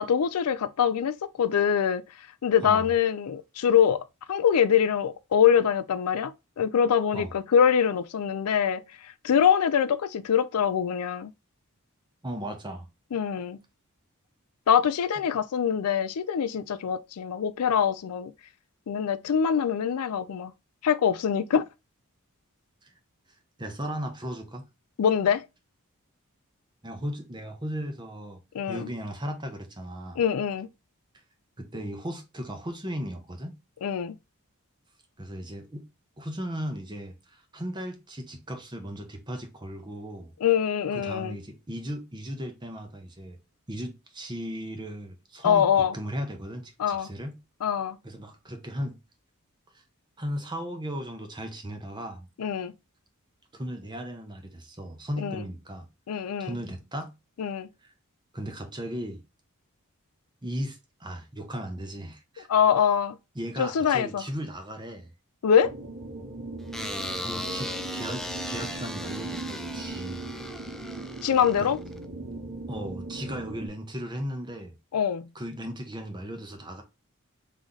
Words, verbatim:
나도 호주를 갔다 오긴 했었거든. 근데 어, 나는 주로 한국 애들이랑 어울려 다녔단 말이야. 그러다 어, 보니까 그럴 일은 없었는데 들어온 애들은 똑같이 더럽더라고 그냥. 어, 맞아. 음. 나도 시드니 갔었는데 시드니 진짜 좋았지. 막 오페라 하우스 막 맨날 틈만 나면 맨날 가고 막 할 거 없으니까. 내 썰 하나 풀어줄까? 뭔데? 내가 호주, 내가 호주에서 응, 외국인이랑 살았다 그랬잖아. 응, 응, 그때 이 호스트가 호주인이었거든? 응, 그래서 이제 호주는 이제 한 달치 집값을 먼저 디파짓 걸고 응, 그 다음에 응. 이제 이주 이주 될 때마다 이제 이주치를 어, 선 어, 입금을 해야 되거든 집, 어, 집세를. 어, 그래서 막 그렇게 한 한 사, 오 개월 정도 잘 지내다가 응, 돈을 내야 되는 날이 됐어. 응, 선입금이니까 응, 응, 돈을 냈다. 응. 근데 갑자기 이 아 욕하면 안 되지. 어, 어. 좀 얘가 갑자기 수다해서. 집을 나가래. 왜? 자기 집 계약 계약상 날려줬다고 지. 지 맘대로? 어 지가 여기 렌트를 했는데 어. 그 렌트 기간이 만료돼서 나가